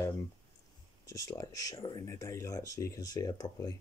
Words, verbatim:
Um, just like show her in the daylight so you can see her properly.